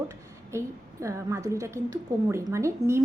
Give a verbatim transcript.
এই মাদুলিটা কিন্তু কোমরে মানে নিম